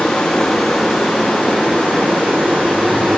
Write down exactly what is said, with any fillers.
(no speech)